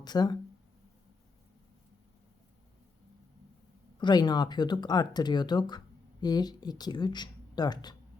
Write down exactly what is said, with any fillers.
Burayı ne yapıyorduk? Arttırıyorduk. bir, iki, üç, dört.